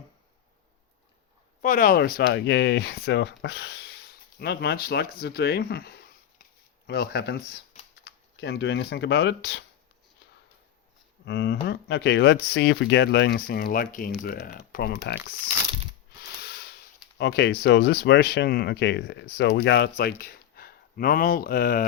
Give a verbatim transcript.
Four dollars, yay! So not much luck today. Well, happens. Can't do anything about it. Mm-hmm. Okay, let's see if we get anything lucky in the promo packs. Okay, so this version. Okay, so we got like normal. Uh,